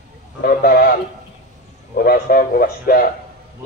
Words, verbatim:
Sementara upasak upasika